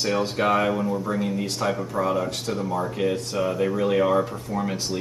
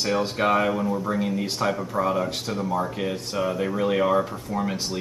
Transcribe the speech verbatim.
sales guy when we're bringing these type of products to the market. Uh, they really are a performance leader.